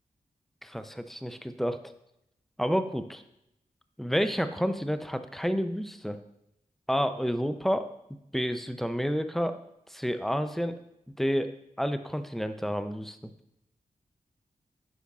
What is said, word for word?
Krass, hätte ich nicht gedacht. Aber gut. Welcher Kontinent hat keine Wüste? A. Europa, B. Südamerika, C. Asien, D. Alle Kontinente haben Wüsten.